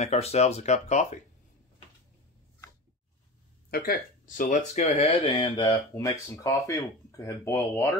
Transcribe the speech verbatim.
make ourselves a cup of coffee. Okay, so let's go ahead and uh, we'll make some coffee. We'll go ahead and boil water.